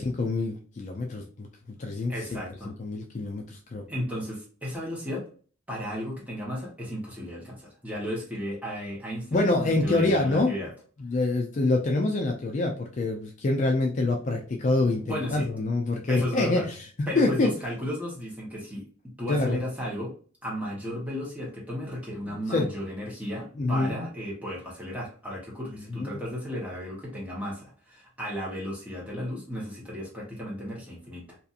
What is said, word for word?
cinco mil kilómetros, trescientos cincuenta y cinco mil kilómetros creo. Entonces, esa velocidad para algo que tenga masa es imposible de alcanzar. Ya lo describe Einstein. Bueno, en teoría, ¿no? Lo tenemos en la teoría, porque ¿quién realmente lo ha practicado o intentado? Bueno, sí. ¿No? Porque... Eso es verdad. Pero pues los cálculos nos dicen que si tú claro. aceleras algo, a mayor velocidad que tome requiere una mayor sí. energía para eh, poderlo acelerar. Ahora, ¿qué ocurre? Si tú tratas de acelerar algo que tenga masa a la velocidad de la luz, necesitarías prácticamente energía infinita.